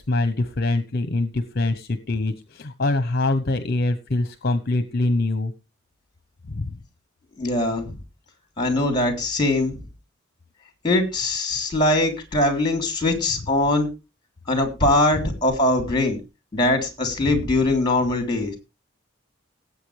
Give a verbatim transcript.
smile differently in different cities, or how the air feels completely new. Yeah, I know that same. It's like traveling switches on on a part of our brain that's asleep during normal days.